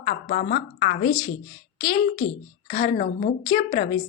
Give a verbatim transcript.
આપવામાં આવે છે, કેમ કે ઘરનો મુખ્ય પ્રવેશ